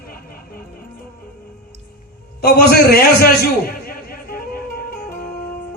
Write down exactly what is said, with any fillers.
તો પછી રહેશે શું?